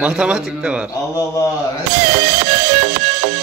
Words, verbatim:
Matematikte var. Allah Allah.